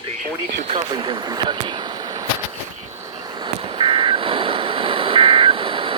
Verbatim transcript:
forty-two Covington, Kentucky.